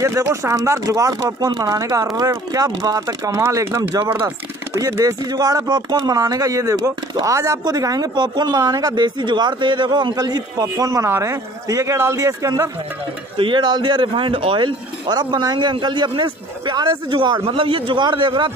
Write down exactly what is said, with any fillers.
ये देखो शानदार जुगाड़ पॉपकॉर्न बनाने का। अरे क्या बात है, कमाल, एकदम जबरदस्त। तो ये देसी जुगाड़ है पॉपकॉर्न बनाने का। ये देखो, तो आज आपको दिखाएंगे पॉपकॉर्न बनाने का देसी जुगाड़। तो ये देखो अंकल जी पॉपकॉर्न बना रहे हैं। तो ये क्या डाल दिया इसके अंदर, तो ये डाल दिया रिफाइंड ऑयल। और अब बनाएंगे अंकल जी अपने प्यारे से जुगाड़। मतलब ये जुगाड़ देख रहा